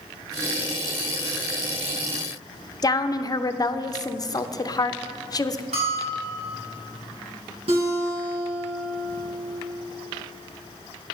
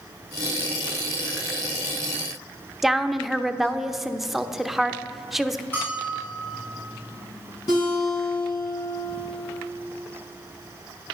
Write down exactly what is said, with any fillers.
Down in her rebellious, insulted heart, she was...